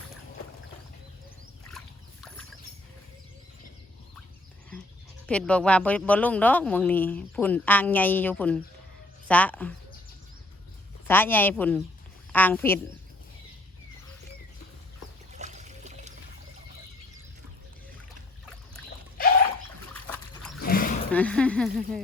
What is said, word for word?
เพชรบอกว่าบ่ลงดอกมองนี่พุ่นอ่างใหญ่อยู่พุ่นสะสะใหญ่พุ่นอ่างเพชร